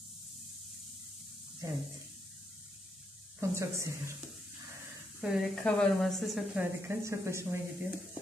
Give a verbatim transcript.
Evet. Bunu çok seviyorum. Böyle kabarması çok harika. Çok hoşuma gidiyor.